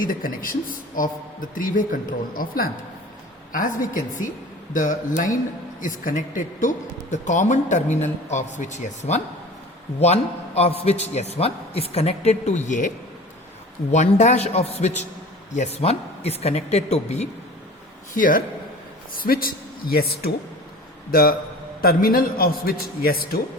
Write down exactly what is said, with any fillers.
the connections of the three-way control of lamp. As we can see, the line is connected to the common terminal of switch S one. one of switch S one is connected to A. one dash of switch S one is connected to B. Here, switch S two, the terminal of switch S two